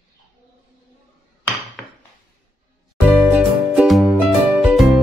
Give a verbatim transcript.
(no speech)